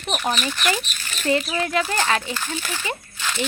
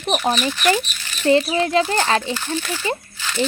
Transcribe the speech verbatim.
তো অনেকটাই সেট হয়ে যাবে। আর এখান থেকে এই